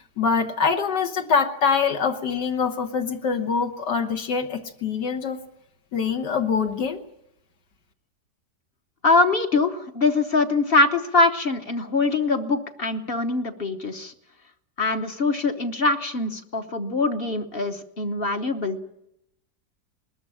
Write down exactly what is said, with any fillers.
But I do miss the tactile a feeling of a physical book or the shared experience of playing a board game. Uh, me too. There's a certain satisfaction in holding a book and turning the pages. And the social interactions of a board game is invaluable.